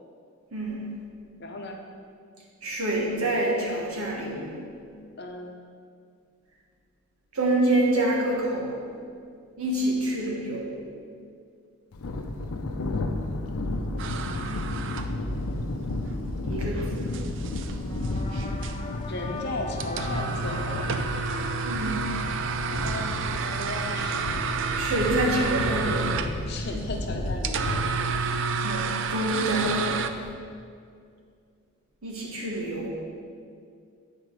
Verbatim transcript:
嗯，然后呢？水在桥下流。嗯。中间加个口，一起去旅游。一个字。人在桥上走。水在桥上流。水在桥下流。中间加个口，一起去旅游。